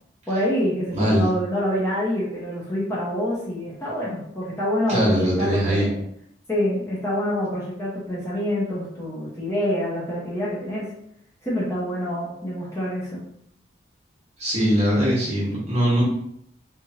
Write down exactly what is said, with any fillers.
por ahí, qué sé yo, Mal, no, no lo ve nadie, pero lo subís para vos y está bueno, porque está bueno claro, lo proyectar lo tenés ahí. que, sí, está bueno como proyectar tus pensamientos, tus ideas, la creatividad que tenés. Siempre está bueno demostrar eso. Sí, la verdad que sí. No, no,